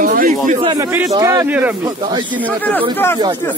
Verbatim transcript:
Специально перед камерами. Дайте мне, который